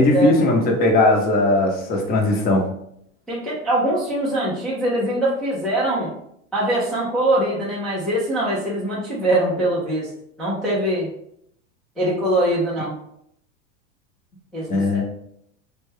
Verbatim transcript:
É difícil mesmo você pegar essas, essas transição. Tem que, alguns filmes antigos, eles ainda fizeram a versão colorida, né? Mas esse não, esse eles mantiveram, pelo visto. Não teve ele colorido, não. Esse É.